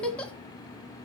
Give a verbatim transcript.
(no speech)